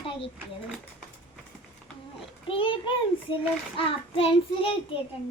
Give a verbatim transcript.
കിട്ടിയത്. പിന്നെ പെൻസിൽ ആ പെൻസിൽ കിട്ടിയിട്ടുണ്ട്.